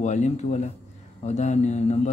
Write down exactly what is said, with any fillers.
वॉल्यूम کې ولا او دا نمبر